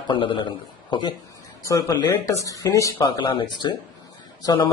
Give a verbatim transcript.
பண்ணதுல இருந்து. Okay, so இப்போ லேட்டஸ்ட் ஃபினிஷ் பார்க்கலாம் நெக்ஸ்ட். சோ நம்ம